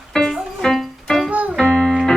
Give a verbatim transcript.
(no speech)